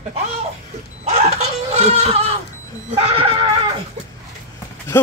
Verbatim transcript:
Oh! Oh! Ah!